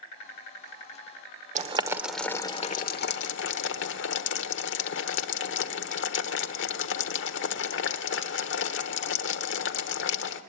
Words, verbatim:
(no speech)